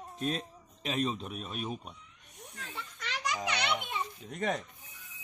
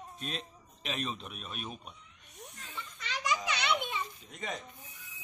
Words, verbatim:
ये यही उधर यही ऊपर ठीक है।